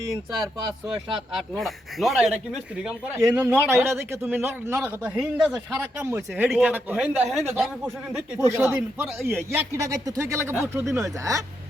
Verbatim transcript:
তিন চার পাঁচ ছয় সাত আট নটা নটা এটা কি মিস্ত্রি কাম করে এই নটা এটা দেখে তুমি নটা কথা হেন্দা যে সারা কাম হইছে হেডি কাটা হেন্দা হেন্দা আমি পরশু দিন দেখি পরশু দিন পর ইয়া কি টাকাইতে থই গেলে পরশু দিন হয়ে যায় হ্যাঁ